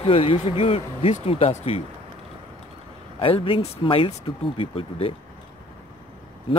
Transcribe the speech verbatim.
You should give these two tasks to you. I will bring smiles to two people today.